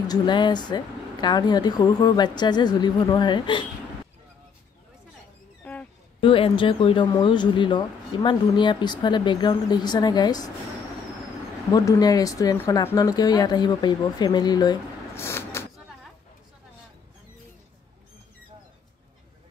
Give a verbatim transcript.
ঝুলাই আছে কাৰণ ইহঁতি সৰু সৰু বাচ্চা যে ঝুলিব নোৱাৰে ইউ এনজয় কৰি লওঁ ময়ো ঝুলি লওঁ ইমান ধুনীয়া পিছফালে বেকগ্ৰাউণ্ডটো দেখিছানে গাইজ বহুত ধুনীয়া ৰেষ্টুৰেণ্টখন আপোনালোকেও ইয়াত আহিব পাৰিব ফেমিলি লৈ